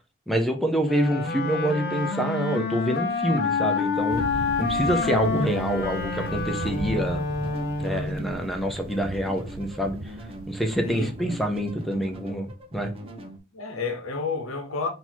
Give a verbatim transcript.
Mas eu quando eu vejo um filme, eu gosto de pensar: "Não, eu tô vendo um filme", sabe. Então, não precisa ser algo real, algo que aconteceria, eh, na na nossa vida real, assim, sabe. Não sei se você tem esse pensamento também com né. É, eu eu eu go